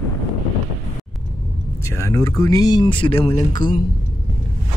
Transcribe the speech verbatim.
Janur kuning sudah melengkung.